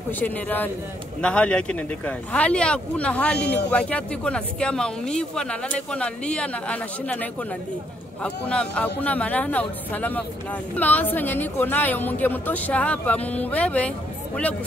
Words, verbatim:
generali. Na hali yake inaendekaje? Hali hakuna hali, ni kubakia tu iko nasikia maumivu, analala iko nalia na anashinda na iko nalia. Hakuna hakuna maana usalama fulani. Mawazo yenye niko nayo mungemtosha hapa mumubebe ule